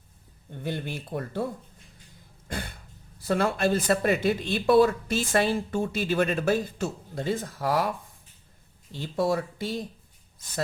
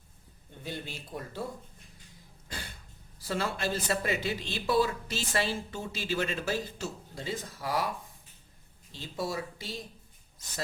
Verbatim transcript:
will be equal to, so now I will separate it, e power t sine two t divided by two, that is half e power t